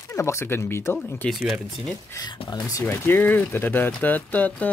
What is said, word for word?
and the box of Gun Beetle, in case you haven't seen it. Uh, let me see right here. Da, da, da, da, da, da.